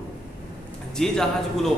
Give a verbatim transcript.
যে জাহাজগুলো